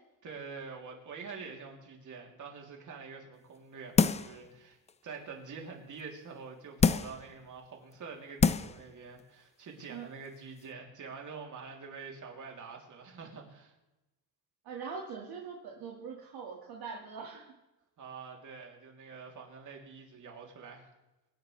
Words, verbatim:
对对对，我我一开始也是用巨剑，当时是看了一个什么攻略嘛，就是在等级很低的时候就跑到那个什么红色那个地图那边去捡了那嗯个巨剑，捡完之后马上就被小怪打死了。呃，然后准确说本作不是靠我，靠大哥。啊，对，就那个仿生泪滴一直摇出来。